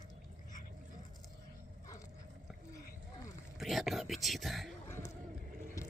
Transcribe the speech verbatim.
Приятного аппетита.